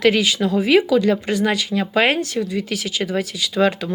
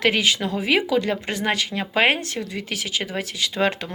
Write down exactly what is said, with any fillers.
річного віку для призначення пенсії у дві тисячі двадцять четвертому